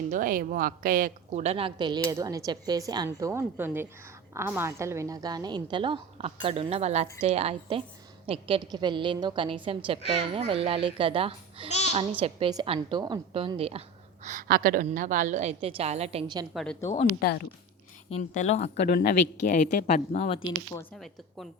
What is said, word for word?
ఏమో అక్కయ్య కూడా నాకు తెలియదు అని చెప్పేసి అంటూ ఉంటుంది. ఆ మాటలు వినగానే ఇంతలో అక్కడున్న వాళ్ళ అత్తయ్య అయితే ఎక్కడికి వెళ్ళిందో కనీసం చెప్పేనే వెళ్ళాలి కదా అని చెప్పేసి అంటూ ఉంటుంది. అక్కడ ఉన్న వాళ్ళు అయితే చాలా టెన్షన్ పడుతూ ఉంటారు. ఇంతలో అక్కడున్న విక్కీ అయితే పద్మావతిని కోసం వెతుక్కుంటూ